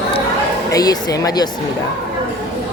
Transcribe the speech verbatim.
에이에스엠알이었습니다.